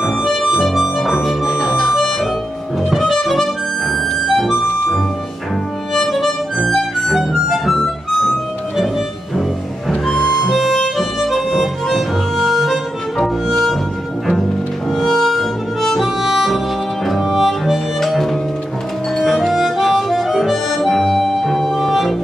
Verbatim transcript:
(no speech)